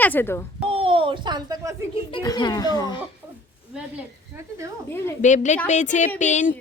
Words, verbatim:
আছে তো। ও Santa ক্লজে gift দিল। বেবলেট পেয়েছে, পেন